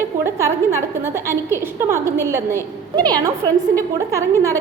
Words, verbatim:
കൂടെ കറങ്ങി നടക്കുന്നത് എനിക്ക് ഇഷ്ടമാകുന്നില്ലെന്ന്. ഇങ്ങനെയാണോ ഫ്രണ്ട്സിൻ്റെ കൂടെ കറങ്ങി നട